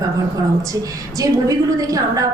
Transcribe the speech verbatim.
ব্যবহার করা হচ্ছে। যে মুভিগুলো দেখে আমরা